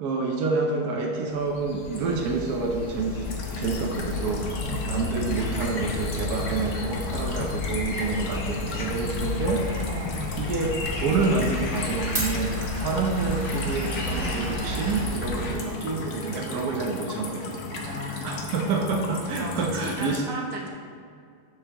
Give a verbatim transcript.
그 이전에 했던 그 아이티 사업은 늘 재밌어가지고 재밌, 재밌었거든요. 남들이 못하는 것을 개발해가지고 사람들한테 좋은 기능을 만들었는데 이게 돈을 만드는 과정인데 사람들의 그게 훨씬 이런 것들이 바뀌고 있으니까 그런 걸 잘 못 참거든요. 사람들